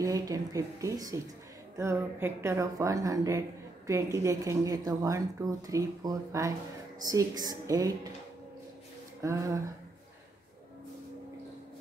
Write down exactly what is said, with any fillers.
Eight and fifty six. तो factor of one hundred twenty देखेंगे तो one two three four five six eight